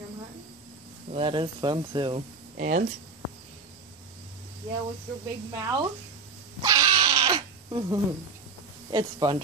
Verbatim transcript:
That is fun too. And? Yeah, with your big mouth. It's fun.